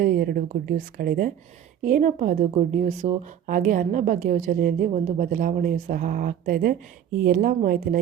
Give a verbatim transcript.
ಎರಡು ಗುಡ್ ನ್ಯೂಸ್ಗಳಿದೆ. ಏನಪ್ಪ ಅದು ಗುಡ್ ನ್ಯೂಸು? ಹಾಗೆ ಅನ್ನಭಾಗ್ಯ ಯೋಜನೆಯಲ್ಲಿ ಒಂದು ಬದಲಾವಣೆಯೂ ಸಹ ಆಗ್ತಾಯಿದೆ. ಈ ಎಲ್ಲ ಮಾಹಿತಿನ